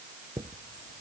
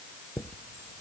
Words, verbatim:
(no speech)